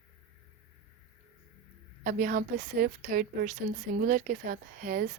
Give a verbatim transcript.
अब यहाँ पर सिर्फ थर्ड पर्सन सिंगुलर के साथ हैज़